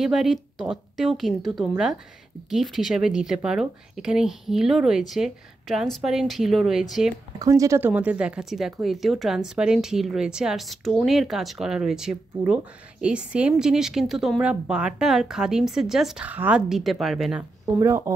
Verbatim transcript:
বিয়েবাড়ির তত্ত্বেও কিন্তু তোমরা গিফট হিসেবে দিতে পারো। এখানে হিলও রয়েছে, ট্রান্সপারেন্ট হিলও রয়েছে। এখন যেটা তোমাদের দেখাচ্ছি দেখো, এতেও ট্রান্সপারেন্ট হিল রয়েছে আর স্টোনের কাজ করা রয়েছে পুরো। এই সেম জিনিস কিন্তু তোমরা বাটা আর খাদিমসে জাস্ট হাত দিতে পারবে না। তোমরা